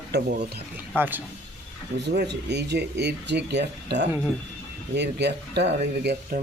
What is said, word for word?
একটা বড় থাকে। আচ্ছা, বুঝতে পেরেছি। এই যে এর যে গ্যাপটা, এর গ্যাপটা আর এর গ্যাপটা